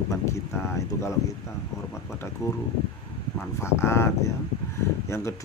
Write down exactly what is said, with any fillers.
bukan kita. Itu kalau kita hormat pada guru, manfaat ya. Yang kedua